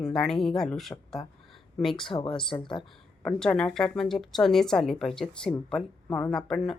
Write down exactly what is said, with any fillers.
शेंगदाणेही घालू शकता मिक्स हवं असेल तर, पण चणा चाट म्हणजे चणेच आले पाहिजेत सिंपल, म्हणून आपण